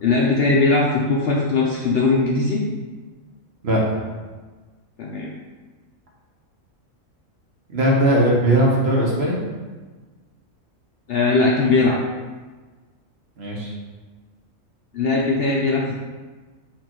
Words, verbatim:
اللعيب بتاعي بيلعب في التوب فايف كلابس في الدوري الانجليزي. لا. تمام. اللاعب ده بيلعب في الدوري الاسباني. آه لا، كان بيلعب. ماشي. اللاعب بتاعي بيلعب